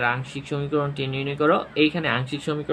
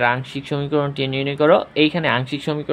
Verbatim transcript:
আংশিক সমীকরণটি নির্ণয় করো। এইখানে আংশিক সমীকরণ